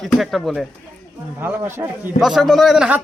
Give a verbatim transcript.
কিছু একটা বলে ভালোবাসা আর কি দর্শক বন্ধুরা হাত